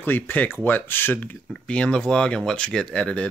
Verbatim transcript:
pick what should be in the vlog and what should get edited.